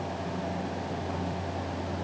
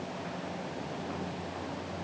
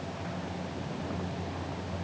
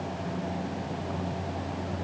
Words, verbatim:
(no speech)